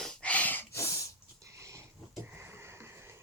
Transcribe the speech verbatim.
(no speech)